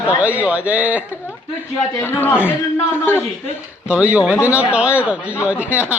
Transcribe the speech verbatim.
tao rồi chứ tôi chưa tiền nó nói nó nói gì tôi tôi vừa mới nói tối rồi chị vừa chứ